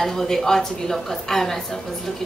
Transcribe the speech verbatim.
and how they ought to be loved, because I myself was looking